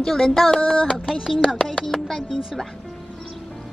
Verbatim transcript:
就轮到了，好开心，好开心，半斤是吧？